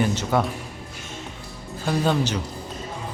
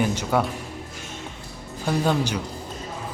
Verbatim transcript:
연주가 산삼주